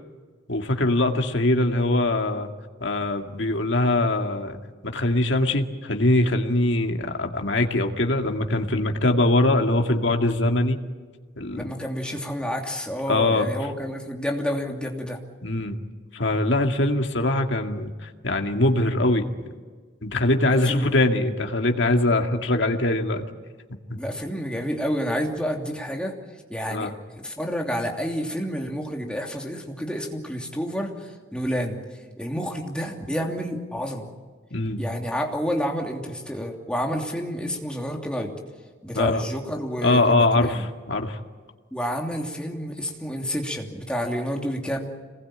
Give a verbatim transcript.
وفاكر اللقطة الشهيرة اللي هو آه بيقول لها ما تخلينيش امشي، خليني خليني ابقى معاكي او كده، لما كان في المكتبة ورا اللي هو في البعد الزمني. ال... لما كان بيشوفها من العكس، اه اه. يعني هو كان واقف من الجنب ده وهي من الجنب ده. امم فلا الفيلم الصراحة كان يعني مبهر قوي. انت خليتني عايز اشوفه فيلم تاني، انت خليتني عايز اتفرج عليه تاني دلوقتي. لا فيلم جميل قوي. انا عايز بقى اديك حاجه، يعني اه. اتفرج على اي فيلم للمخرج ده، احفظ اسمه كده، اسمه كريستوفر نولان. المخرج ده بيعمل عظمه. امم يعني ع- هو اللي عمل انترستيلر، وعمل فيلم اسمه ذا دارك نايت بتاع اه الجوكر اه اه، عارف وباتمان، عارف. وعمل فيلم اسمه انسبشن بتاع ليوناردو دي كاب.